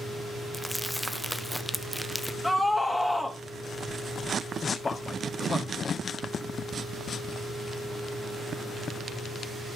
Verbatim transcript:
Oh! Spotlight. Come on.